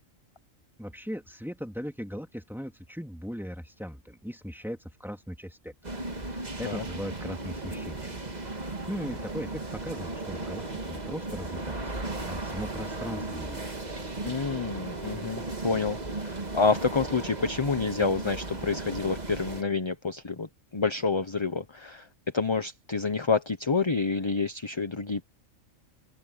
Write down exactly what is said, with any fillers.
Вообще, свет от далеких галактик становится чуть более растянутым и смещается в красную часть спектра. Это Так. называют красным смещением. Ну и такой эффект показывает, что галактики не просто разлетаются, а само пространство меняется. М, мгм, понял. А в таком случае, почему нельзя узнать, что происходило в первые мгновения после вот большого взрыва? Это может из-за нехватки теории или есть еще и другие?